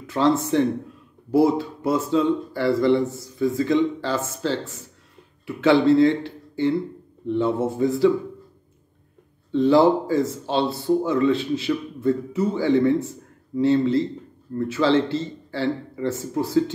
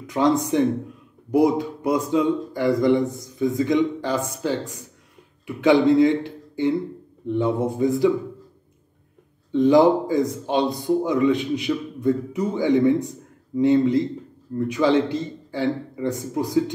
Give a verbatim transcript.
transcend both personal as well as physical aspects to culminate in love of wisdom. Love is also a relationship with two elements, namely mutuality and reciprocity.